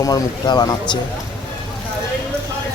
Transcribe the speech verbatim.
আমার মুখটা বানাচ্ছে।